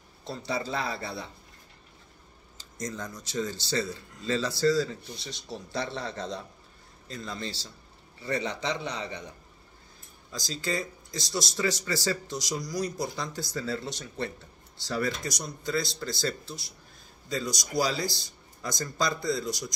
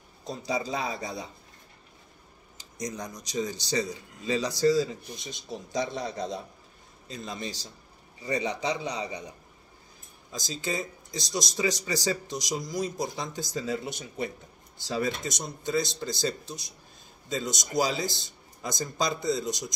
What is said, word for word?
contar la Agadá en la noche del Seder. Lela Seder, entonces contar la Agadá en la mesa, relatar la Agadá. Así que estos tres preceptos son muy importantes tenerlos en cuenta. Saber que son tres preceptos de los cuales hacen parte de los ocho